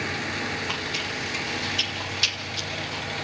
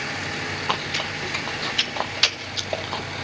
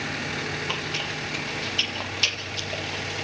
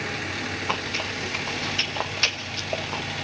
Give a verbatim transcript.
(no speech)